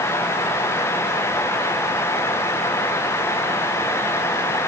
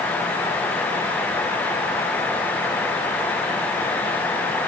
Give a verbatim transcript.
(no speech)